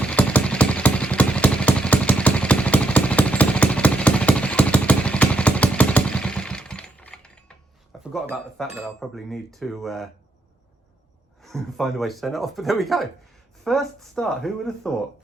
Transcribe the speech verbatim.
I forgot about the fact that I'll probably need to uh, find a way to turn it off, but there we go. First start, who would have thought?